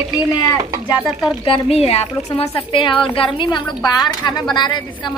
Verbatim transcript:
लेकिन ज्यादातर गर्मी है, आप लोग समझ सकते हैं। और गर्मी में हम लोग बाहर खाना बना रहे हैं, जिसका